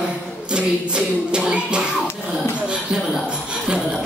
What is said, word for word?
Three, two, one, level up, level up.